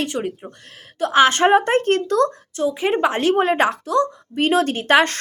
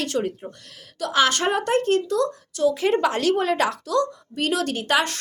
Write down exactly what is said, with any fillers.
চরিত্র। তো আশালতাই কিন্তু চোখের বালি বলে ডাকতো বিনোদিনী, তার